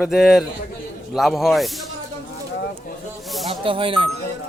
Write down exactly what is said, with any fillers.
আপনাদের লাভ হয়? লাভ তো হয় না।